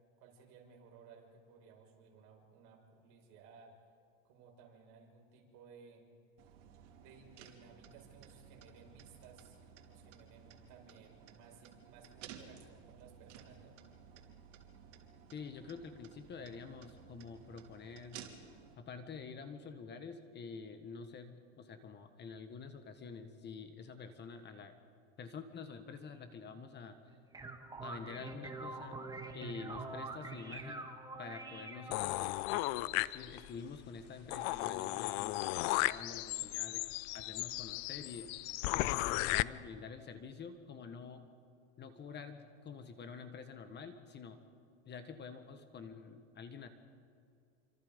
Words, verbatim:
cuál sería el mejor horario que podríamos subir una, una publicidad, como también algún tipo de, de, de dinámicas que nos generen vistas, nos generen también más, más interacción con las personas, ¿no? Sí, yo creo que al principio deberíamos como proponer, aparte de ir a muchos lugares, eh, no ser, o sea, como en algunas ocasiones, si esa persona, a la personas o empresas a la que le vamos a, a vender alguna cosa, eh, nos presta su imagen para podernos eh, estuvimos con esta empresa, dando la oportunidad de hacernos conocer y de brindar el servicio, como no, no cobrar como si fuera una empresa normal, sino ya que podemos con alguien